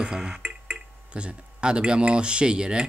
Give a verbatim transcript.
Come fare? Cos'è? Ah, dobbiamo scegliere?